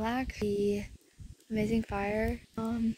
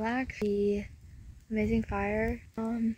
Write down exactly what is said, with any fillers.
Black, the Amazing Fire, um,